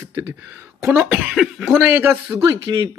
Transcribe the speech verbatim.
って言って、この、この映画すごい気に入って、